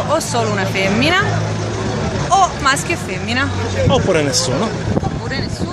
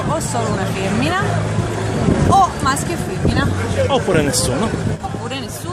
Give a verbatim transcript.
O solo una femmina, o maschio e femmina. Oppure nessuno. Oppure nessuno.